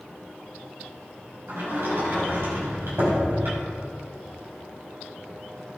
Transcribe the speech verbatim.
(no speech)